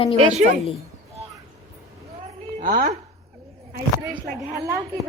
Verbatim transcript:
शनिवार चालली. आ आईस रेसला घ्यायला की